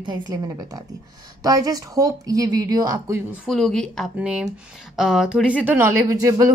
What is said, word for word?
था इसलिए मैंने बता दिया। तो आई जस्ट होप ये वीडियो आपको यूजफुल होगी, आपने थोड़ी सी तो नॉलेजेबल